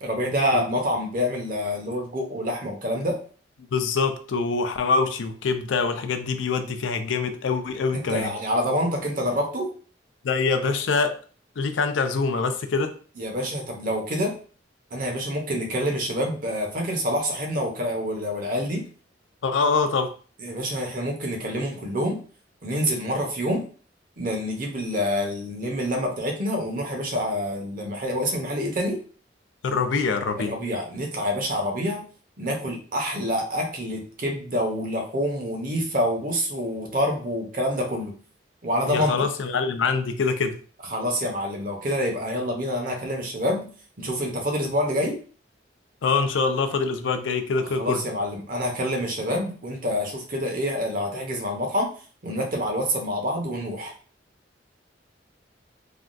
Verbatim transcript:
ربيع ده مطعم بيعمل آه، اللي هو سجق ولحمه والكلام ده. بالظبط، وحواوشي وكبده والحاجات دي بيودي فيها جامد قوي قوي انت كمان. يعني على ضمانتك انت جربته؟ ده يا باشا ليك عندي عزومه بس كده. يا باشا طب لو كده، انا يا باشا ممكن نكلم الشباب، آه، فاكر صلاح صاحبنا والكلا- وال- والعيال دي. اه اه طب. يا باشا احنا ممكن نكلمهم كلهم، وننزل مره في يوم، ن- نجيب ال- نلم اللمه بتاعتنا ونروح يا باشا على المحل. هو اسم المحل ايه تاني؟ الربيع الربيع. الربيع. نطلع يا باشا على الربيع، ناكل احلى اكلة كبده ولحوم ونيفه وبص وطرب والكلام ده كله، وعلى يا ضمانتك. خلاص يا معلم عندي كده كده. خلاص يا معلم، لو كده يبقى يلا بينا. انا هكلم الشباب نشوف انت فاضل الاسبوع اللي جاي. اه ان شاء الله فاضل الاسبوع الجاي كده كده خلاص يا كله. معلم، انا هكلم الشباب وانت شوف كده ايه لو هتحجز مع المطعم، ونرتب على الواتساب مع بعض ونروح.